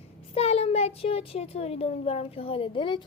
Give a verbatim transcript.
سلام بچه‌ها، چطورید؟ امیدوارم که حال دلتون